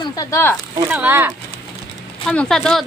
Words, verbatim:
Sado, tawa. Kamu sado.